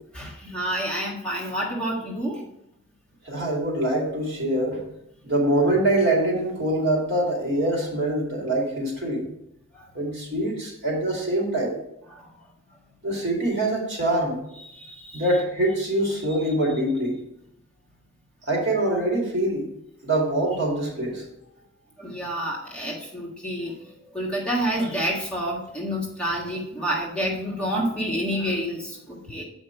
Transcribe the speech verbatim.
Hi, I am fine. What about you? I would like to share. The moment I landed in Kolkata, the air smelled like history and sweets at the same time. The city has a charm that hits you slowly but deeply. I can already feel the warmth of this place. Yeah, absolutely. Kolkata has that soft and nostalgic vibe that you don't feel anywhere else. Okay.